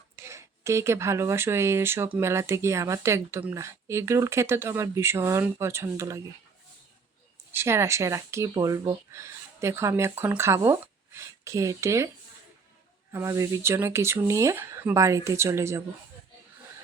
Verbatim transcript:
কে কে ভালোবাসো এইসব মেলাতে গিয়ে? আমার তো একদম না। এগরোল খেতে তো আমার ভীষণ পছন্দ লাগে, সেরা সেরা কি বলবো। দেখো আমি এখন খাবো, খেয়ে আমার বেবির জন্য কিছু নিয়ে বাড়িতে চলে যাব।